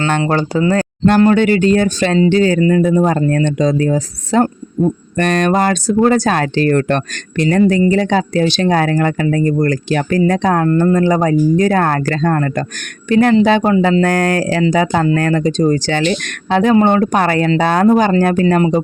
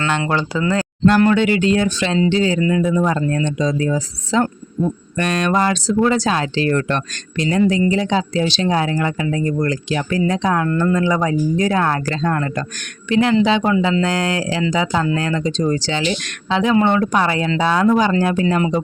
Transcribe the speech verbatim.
എറണാകുളത്തുനിന്ന് നമ്മുടെ ഒരു dear friend വരുന്നുണ്ടെന്ന് പറഞ്ഞു തന്നിട്ടോ. ദിവസം വാട്സപ്പ് കൂടെ ചാറ്റ് ചെയ്യും കേട്ടോ. പിന്നെ എന്തെങ്കിലുമൊക്കെ അത്യാവശ്യം കാര്യങ്ങളൊക്കെ ഉണ്ടെങ്കിൽ വിളിക്കുക. പിന്നെ കാണണം എന്നുള്ള വലിയൊരു ആഗ്രഹമാണ് കേട്ടോ. പിന്നെ എന്താ കൊണ്ടുവന്നേ എന്താ തന്നേന്നൊക്കെ ചോദിച്ചാൽ അത് നമ്മളോട് പറയണ്ടെന്ന് പറഞ്ഞാൽ പിന്നെ നമുക്ക്